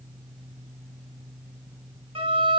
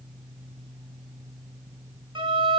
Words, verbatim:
(no speech)